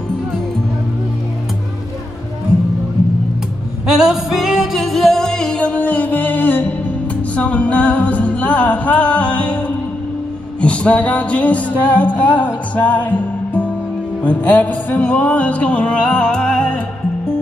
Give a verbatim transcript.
And I feel just like I'm living someone else's life. It's like I just stepped outside when everything was going right.